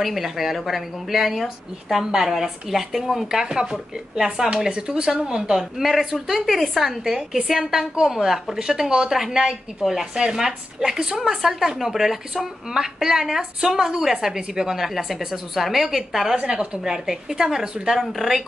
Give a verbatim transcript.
y me las regaló para mi cumpleaños y están bárbaras y las tengo en caja porque las amo y las estuve usando un montón. Me resultó interesante que sean tan cómodas porque yo tengo otras Nike tipo las Air Max. Las que son más altas no, pero las que son más planas son más duras al principio cuando las, las empezás a usar. Medio que tardás en acostumbrarte. Estas me resultaron re